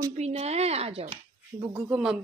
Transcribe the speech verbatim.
पीना है, आ जाओ। बुग्गू को मम्मी